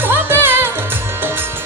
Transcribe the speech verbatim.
(no speech)